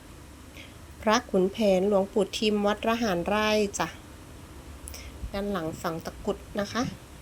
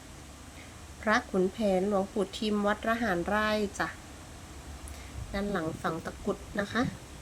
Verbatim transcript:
พระขุนแผนหลวงปู่ทิมวัดระหารไร่จ้ะด้านหลังฝังตะกุดนะคะ